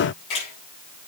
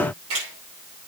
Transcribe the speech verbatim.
(no speech)